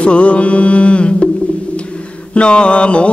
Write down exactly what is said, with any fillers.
phương. Nó muốn